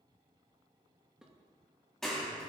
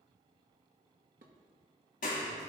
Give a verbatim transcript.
(no speech)